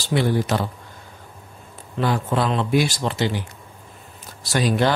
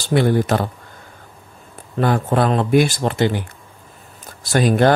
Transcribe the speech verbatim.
mililiter. Nah, kurang lebih seperti ini. Sehingga